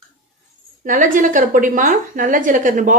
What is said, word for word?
నల్ల జీలకర్ర పొడిమా నల్ల జీలకర్రని